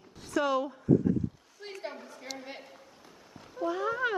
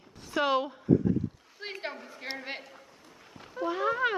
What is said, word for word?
So. Please don't be scared of it. Wow.